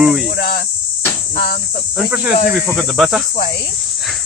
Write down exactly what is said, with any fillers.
water. Um, but unfortunately, we forgot the butter. This way.